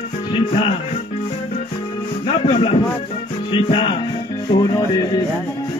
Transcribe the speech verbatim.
Chita. Na problem. Chita. Oh no,